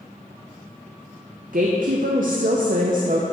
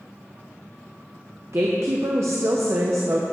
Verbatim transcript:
Gatekeeper was still saying smoke